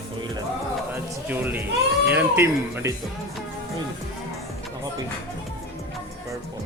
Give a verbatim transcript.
Ulan. At si Julie. Yan ang team dito. Nakapi. Purple.